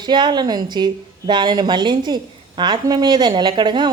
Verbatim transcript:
విషయాల నుంచి దానిని మళ్లించి ఆత్మ మీద నిలకడగా